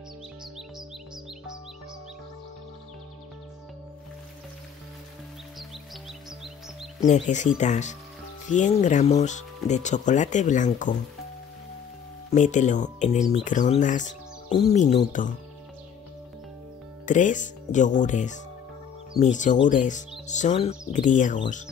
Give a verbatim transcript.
Necesitas cien gramos de chocolate blanco. Mételo en el microondas un minuto. tres yogures. Mis yogures son griegos.